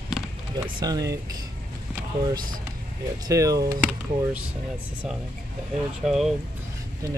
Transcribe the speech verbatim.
We got Sonic, of course. We got Tails, of course, and that's the Sonic the Hedgehog.